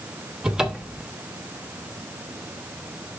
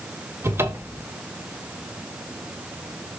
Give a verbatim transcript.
(no speech)